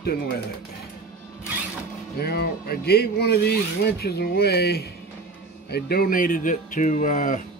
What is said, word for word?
with it. Now, I gave one of these winches away. I donated it to uh,